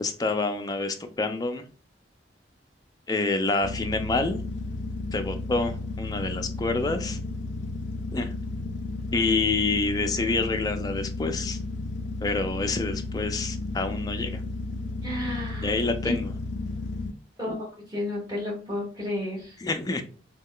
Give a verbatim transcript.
Estaba una vez tocando, eh, la afiné mal, se botó una de las cuerdas y decidí arreglarla después, pero ese después aún no llega. Y ahí la tengo. Oye, no te lo puedo creer.